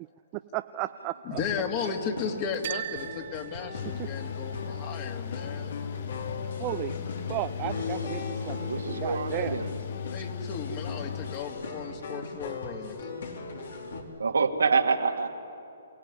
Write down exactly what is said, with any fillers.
Damn, only took this game. I could have took that Masters game to go for higher, man. Holy fuck! I think I hit this fucking. Goddamn. eight two, man. I only took the overperforming score four runs. Oh.